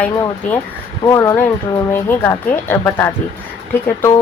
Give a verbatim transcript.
में होती हैं वो उन्होंने इंटरव्यू में ही गा के बता दी। ठीक है, तो